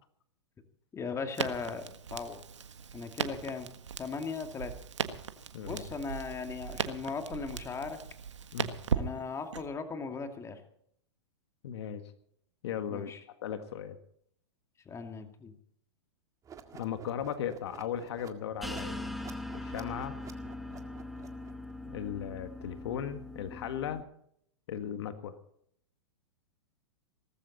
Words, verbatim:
يا باشا تعوض. انا كده كام؟ تمانية تلاتة. مم. بص انا يعني عشان مواطن لمشاعرك، مم. انا هاخد الرقم واقولك في الاخر. ماشي. يلا بينا ماشي. هسألك سؤال. اسألنا يا كبير. لما الكهرباء تقطع أول حاجة بتدور عليها إيه؟ الشمعة، التليفون، الحلة، المكوة.